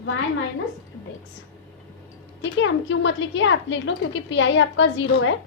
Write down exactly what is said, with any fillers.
y minus two x. ठीक है, हम क्यों मत लिखिए, आप लिख लो क्योंकि पी आई आपका जीरो है